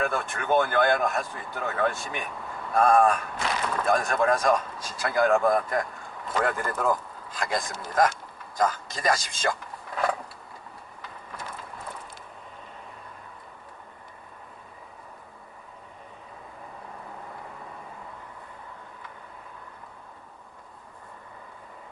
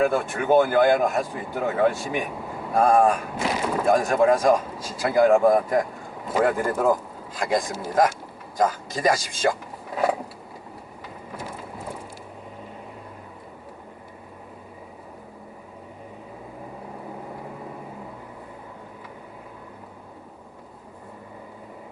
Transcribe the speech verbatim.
그래도 즐거운 여행을 할 수 있도록 열심히 아, 연습을 해서 시청자 여러분한테 보여드리도록 하겠습니다. 자, 기대하십시오.